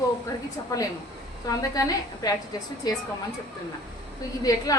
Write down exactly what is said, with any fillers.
ఒక్కరికి చెప్పలేము. సో అందుకనే ప్యాచ్ టెస్ట్ చేసుకోమని చెప్తున్నా. సో ఇది ఎట్లా